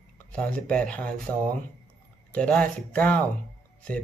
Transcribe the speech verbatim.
สามสิบแปดหารสองจะได้สิบเก้าเศษ